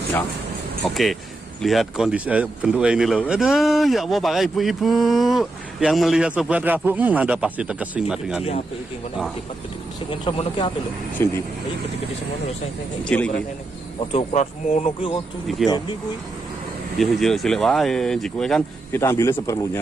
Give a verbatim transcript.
Ya, oke. Lihat kondisi eh, bentuknya ini loh. Aduh, ya Allah, para ibu-ibu yang melihat sebuah kerapu, hmm, Anda pasti terkesima dengan ini. Semono ki ape lho? Sindi. Iki gede-gede semono lho, saya saya cilik iki. Aja ukuran semono ki kok iki kuwi. Dia cilik wae, jikuke kan kita ambilnya seperlunya.